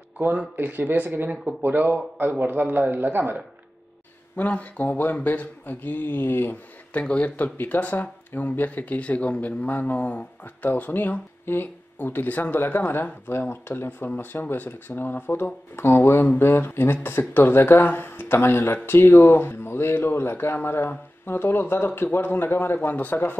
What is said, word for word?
con el G P S que viene incorporado al guardarla en la cámara. Bueno, como pueden ver, aquí tengo abierto el Picasa. Es un viaje que hice con mi hermano a Estados Unidos y utilizando la cámara voy a mostrar la información. Voy a seleccionar una foto. Como pueden ver en este sector de acá, el tamaño del archivo, el modelo, la cámara, bueno, todos los datos que guarda una cámara cuando saca fotos.